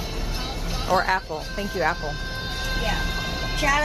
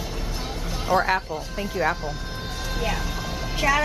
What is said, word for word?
Or Apple. Thank you, Apple. Yeah. Shout